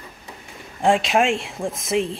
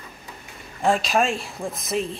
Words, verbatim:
Okay, let's see.